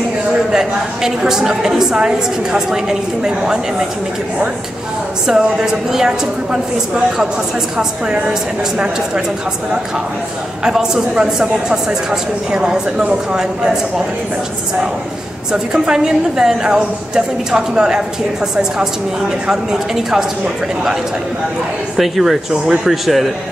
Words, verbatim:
That any person of any size can cosplay anything they want and they can make it work. So there's a really active group on Facebook called Plus Size Cosplayers, and there's some active threads on cosplay dot com. I've also run several plus size costume panels at MomoCon and several other conventions as well. So if you come find me at an event, I'll definitely be talking about advocating plus size costuming and how to make any costume work for any body type. Thank you, Rachel. We appreciate it.